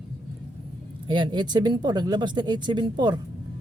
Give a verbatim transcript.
Ayan, eight seven four. Naglabas din eight seven four.